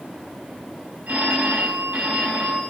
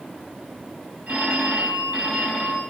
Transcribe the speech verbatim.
(no speech)